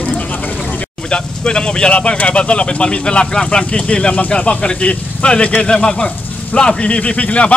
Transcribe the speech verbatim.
Tôi đang muốn bây giờ là bác cái bác là bên Mỹ là làm làm kiki làm bằng cái bác cái gì phải lấy cái làm làm phi phi phi làm